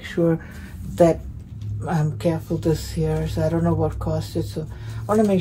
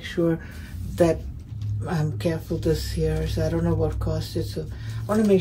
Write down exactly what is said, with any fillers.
sure that I'm careful this here, so I don't know what caused it, so I want to make